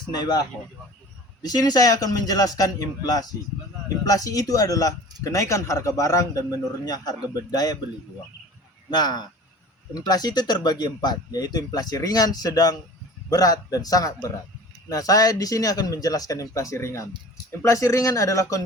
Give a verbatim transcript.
Naibaho. Di sini saya akan menjelaskan inflasi. Inflasi itu adalah kenaikan harga barang dan menurunnya harga daya beli uang. Nah, inflasi itu terbagi empat, yaitu inflasi ringan, sedang, berat, dan sangat berat. Nah, saya di sini akan menjelaskan inflasi ringan. Inflasi ringan adalah kondisi